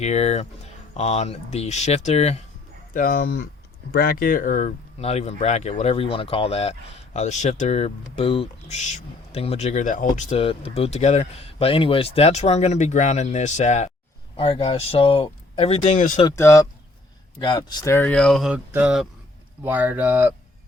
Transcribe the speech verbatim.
here on the shifter um, bracket, or not even bracket, whatever you want to call that. Uh, the shifter boot sh thingamajigger that holds the, the boot together. But anyways, that's where I'm going to be grounding this at. Alright guys, so everything is hooked up. Got stereo hooked up, wired up,